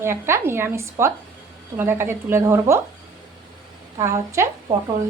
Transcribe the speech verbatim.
একটা নিরামিষ পদ তোমাদের কাছে তুলে ধরবো, তা হচ্ছে পটল